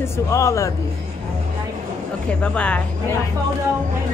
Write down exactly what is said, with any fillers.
To all of you. Okay, bye-bye.